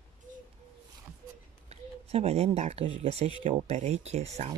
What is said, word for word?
să vedem dacă își găsește o pereche sau